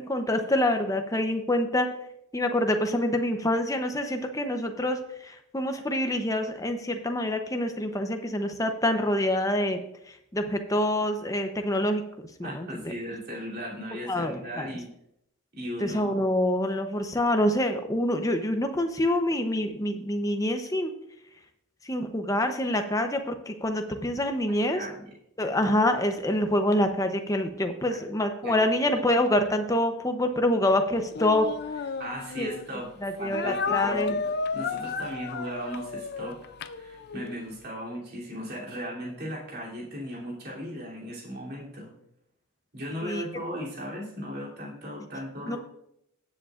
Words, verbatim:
Contaste la verdad, caí en cuenta y me acordé pues también de mi infancia, no sé, siento que nosotros fuimos privilegiados en cierta manera que nuestra infancia quizá no está tan rodeada de, de objetos eh, tecnológicos, ¿me hago Sí, entender? del celular, no había celular y, y Entonces a uno, uno lo forzaba, no sé, uno, yo, yo no concibo mi, mi, mi, mi niñez sin, sin jugar, sin la calle, porque cuando tú piensas en en la niñez, calle, eh, ajá, es el juego en la calle, que el- yo pues ma- como era que, niña no podía jugar tanto fútbol, pero jugaba que stop, ah, sí, que, que stop, la lleve la fantástico. trae. Nosotros también jugábamos stop, me, me gustaba muchísimo, o sea, realmente la calle tenía mucha vida en ese momento. Yo no veo Y eso hoy, ¿sabes? No veo tanto, tanto, no,